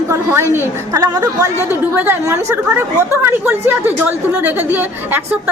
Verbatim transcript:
call হয়নি, তাহলে আমাদের কল যদি ডুবে যায় মানুষের ঘরে কত হাঁড়ি কলসি আছে, জল তুলে রেখে দিয়ে এক সপ্তাহ